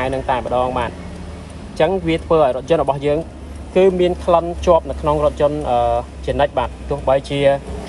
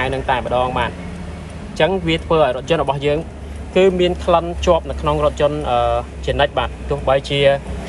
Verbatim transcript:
nâng tài bà đong bạn chẳng viết bơi rộn chân ở bao dương cứ miên khăn chọp là không rộn chân trên nách bạn tung bay chia